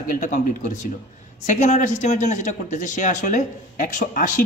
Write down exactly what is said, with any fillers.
সার্কেলটা কমপ্লিট করেছিল। Second order সিস্টেমের জন্য যেটা করতেছে, সে আসলে একশো আশি